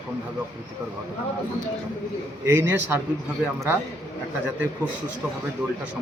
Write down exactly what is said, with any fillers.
এরকমভাবে অপ্রীতিকর ঘটনা এই নিয়ে সার্বিকভাবে আমরা একটা যাতে খুব সুষ্ঠুভাবে দোলটা